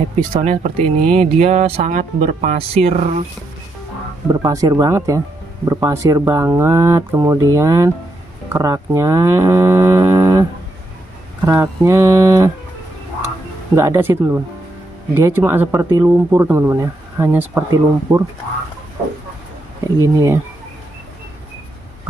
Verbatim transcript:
Pistonnya seperti ini, dia sangat berpasir berpasir banget ya, berpasir banget. Kemudian keraknya keraknya nggak ada sih teman-teman, dia cuma seperti lumpur teman-teman ya, hanya seperti lumpur kayak gini ya.